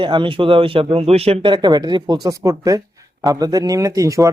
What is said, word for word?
আমি সোজা হিসাব, যেমন দুইশো এম্পিয়ার একটা ব্যাটারি ফুল চার্জ করতে আপনাদের নিম্নে তিনশো ওয়াট